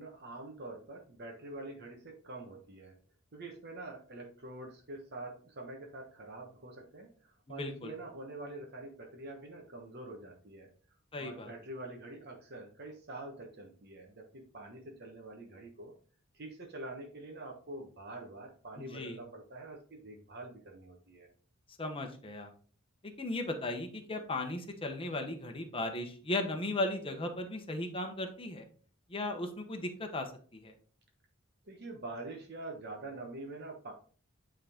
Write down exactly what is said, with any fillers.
आमतौर पर बैटरी वाली घड़ी से कम होती है, क्योंकि इसमें ना इलेक्ट्रोड्स के साथ समय के साथ खराब हो सकते हैं और इसमें बिल्कुल, ना होने वाली रासायनिक प्रक्रिया भी ना कमज़ोर हो जाती है। सही और बात। बैटरी वाली घड़ी अक्सर कई साल तक चलती है, जबकि पानी से चलने वाली घड़ी को ठीक से चलाने के लिए ना आपको बार-बार पानी जी, बदलना पड़ता है और उसकी देखभाल भी करनी होती है। समझ गया। लेकिन ये बताइए कि क्या पानी से चलने वाली घड़ी बारिश या नमी वाली जगह पर भी सही काम करती है? या उसमें कोई दिक्कत आ सकती है? देखिए बारिश या ज़्यादा नमी में ना पा